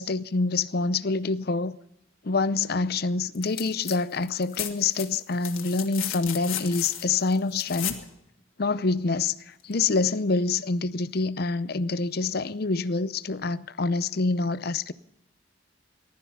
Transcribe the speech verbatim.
taking responsibility for one's actions. They teach that accepting mistakes and learning from them is a sign of strength, not weakness. This lesson builds integrity and encourages the individuals to act honestly in all aspects.